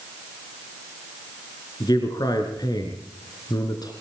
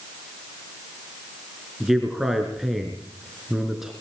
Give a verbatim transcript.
He gave a cry of pain, and when the